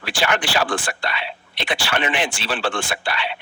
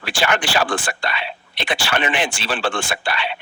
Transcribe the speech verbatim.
विचार दिशा बदल सकता है। एक अच्छा निर्णय जीवन बदल सकता है।